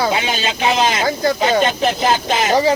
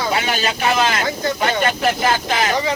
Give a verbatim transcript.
पन्नास एकावन्न पंच्याहत्तर शहात्तर